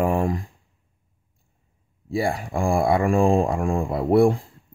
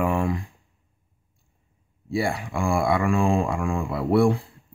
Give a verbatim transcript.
Um, yeah, uh, I don't know. I don't know if I will.